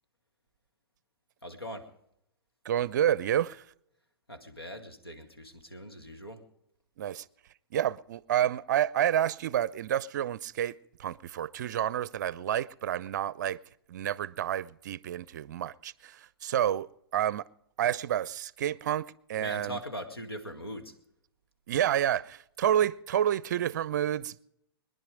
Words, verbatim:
How's it going? Going good. You? Not too bad. Just digging through some tunes as usual. Nice. Yeah. Um, I, I had asked you about industrial and skate punk before, two genres that I like, but I'm not like, never dived deep into much. So um, I asked you about skate punk and... Man, talk about two different moods. Yeah, yeah. Totally, totally two different moods,